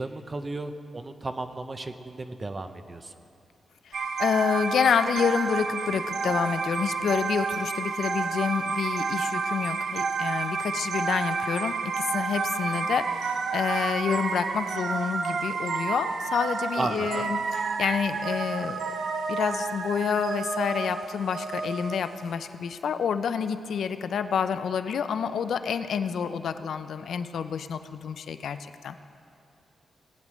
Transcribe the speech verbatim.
mı kalıyor? Onu tamamlama şeklinde mi devam ediyorsun? Ee, genelde yarım bırakıp bırakıp devam ediyorum. Hiç böyle bir oturuşta bitirebileceğim bir iş yüküm yok. Ee, birkaç işi birden yapıyorum. İkisini hepsinde de e, yarım bırakmak zorunlu gibi oluyor. Sadece bir e, yani e, biraz boya vesaire yaptığım başka, elimde yaptığım başka bir iş var. Orada hani gittiği yere kadar bazen olabiliyor ama o da en en zor odaklandığım, en zor başına oturduğum şey gerçekten.